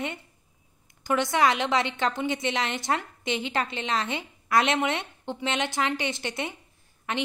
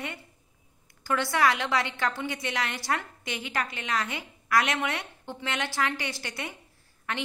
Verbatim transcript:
आहे, थोडंसं आलं बारीक कापून घेतलेलं आहे छान, तेही टाकलेलं आहे. आल्यामुळे उपम्याला छान टेस्ट येते. आणि